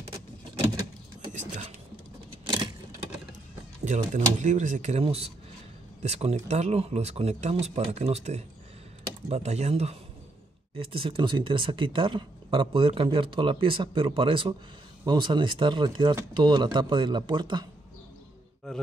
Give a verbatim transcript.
Ahí está. Ya lo tenemos libre. Si queremos desconectarlo, lo desconectamos para que no esté batallando. Este es el que nos interesa quitar para poder cambiar toda la pieza, pero para eso vamos a necesitar retirar toda la tapa de la puerta.